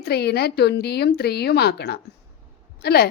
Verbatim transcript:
ത്രീനെ ട്വൻറ്റിയും ത്രീയും ആക്കണം അല്ലേ?